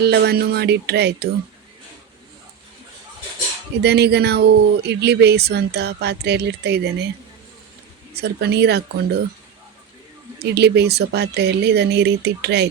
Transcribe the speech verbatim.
ಎಲ್ಲವನ್ನು ಮಾಡಿಟ್ರೆ ಆಯಿತು. ಇದನ್ನೀಗ ನಾವು ಇಡ್ಲಿ ಬೇಯಿಸುವಂಥ ಪಾತ್ರೆಯಲ್ಲಿ ಇಡ್ತಾ ಇದ್ದೇನೆ. ಸ್ವಲ್ಪ ನೀರು ಹಾಕ್ಕೊಂಡು ಇಡ್ಲಿ ಬೇಯಿಸುವ ಪಾತ್ರೆಯಲ್ಲಿ ಇದನ್ನು ಈ ರೀತಿ ಇಟ್ಟರೆ ಆಯಿತು.